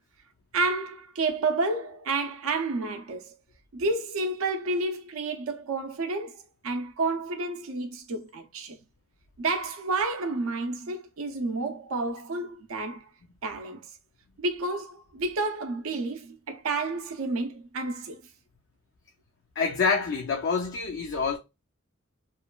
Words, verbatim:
I'm capable and I'm matters. This simple belief creates the confidence and confidence leads to action. That's why the mindset is more powerful than talents. Because without a belief, a talents remain unsafe. Exactly. The positive is also